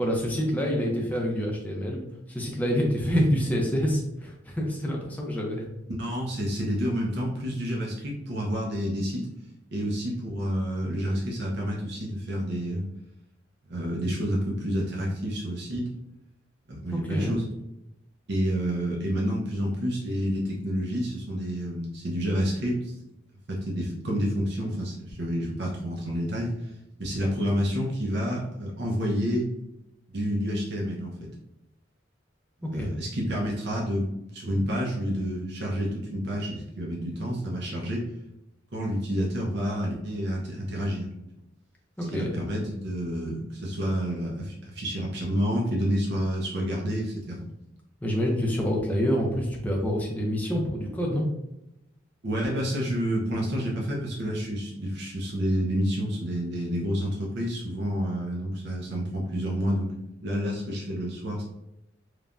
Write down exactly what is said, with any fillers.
Voilà, ce site-là, il a été fait avec du H T M L. Ce site-là, il a été fait avec du C S S. C'est l'impression que j'avais. Non, c'est c'est les deux en même temps, plus du JavaScript pour avoir des, des sites. Et aussi pour euh, le JavaScript, ça va permettre aussi de faire des, euh, des choses un peu plus interactives sur le site. Euh, il y a Ok. plein de choses. Et, euh, et maintenant, de plus en plus, les, les technologies, ce sont des, euh, c'est du JavaScript, en fait, des- comme des fonctions. Enfin, c'est- je ne vais, je vais pas trop rentrer dans les détails, mais c'est la programmation qui va euh, envoyer du, du H T M L, en fait. Ok. Euh, ce qui permettra de, sur une page, au lieu de charger toute une page, ce qui va mettre du temps, ça va charger quand l'utilisateur va aller inter- interagir. Ce Ok. qui va permettre de, que ça soit affi- affiché rapidement, que les données soient, soient gardées, et cetera. Mais j'imagine que sur Outlier, en plus, tu peux avoir aussi des missions pour du code, non? Ouais, bah ça, je, pour l'instant, je ne l'ai pas fait parce que là, je suis, je suis sur des, des missions, sur des, des- des grosses entreprises, souvent, euh, donc ça, ça me prend plusieurs mois. Donc là, là, ce que je fais le soir,